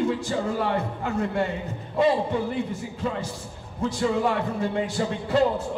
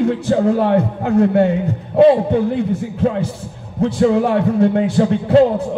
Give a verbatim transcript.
which are alive and remain. All believers in Christ which are alive and remain shall be called